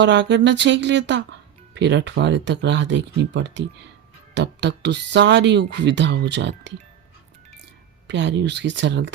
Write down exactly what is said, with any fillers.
और आकर न छेक लेता, फिर अठवारे तक राह देखनी पड़ती। तब तक तो सारी ऊख विदा हो जाती। प्यारी उसकी सरलता